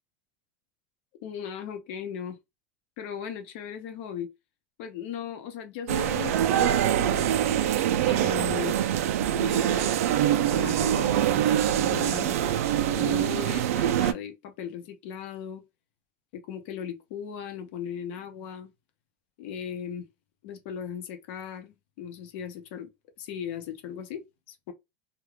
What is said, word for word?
Ah, ok, no. Pero bueno, chévere ese hobby. Pues no, o sea, yo sí tengo también un hobby parecido, que son los que usa de papel reciclado, que como que lo licúan, lo ponen en agua, em, después lo dejan secar. No sé si has hecho, al- si has hecho algo así. Supongo.